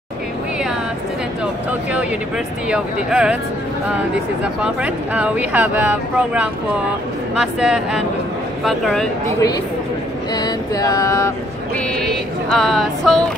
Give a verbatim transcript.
Okay, we are students of Tokyo University of the Earth. Uh, this is a pamphlet. Uh, we have a program for master and bachelor degrees, and uh, we are so